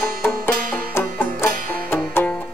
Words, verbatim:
(no speech)